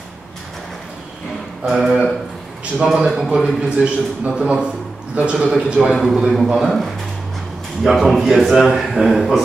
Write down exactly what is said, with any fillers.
E, czy ma Pan jakąkolwiek wiedzę jeszcze na temat, dlaczego takie działania były podejmowane? Jaką wiedzę? E,